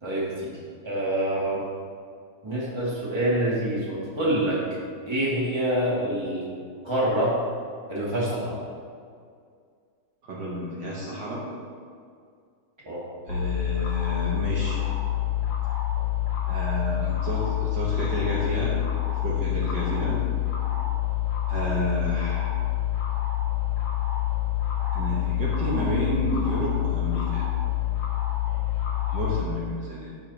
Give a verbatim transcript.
طيب يا سيدي، آه بالنسبة للسؤال لذيذ، قلت أقول لك إيه هي القارة اللي ما فيهاش صحراء؟ القارة اللي ما فيهاش صحراء. اه. آه ماشي. آه أنتاركت- أنتاركتيكا كده كده فيها. أفريقيا كده كده فيها. آه أنا إجابتي ما بين يوروب وأمريكا. نورث أمريكا مثلا يعني.